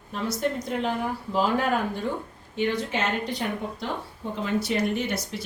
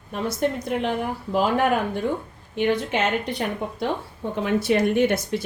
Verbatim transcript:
నమస్తే మిత్రులారా, బాగున్నారా అందరూ? ఈరోజు క్యారెట్ శనగపప్పుతో ఒక మంచి హెల్దీ రెసిపీ